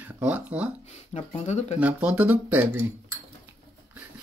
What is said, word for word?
Ó, ó. Na ponta do pé. Na ponta do pé, vem.